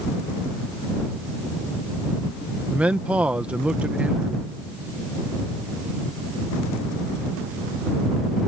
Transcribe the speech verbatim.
The men paused and looked at Andrew.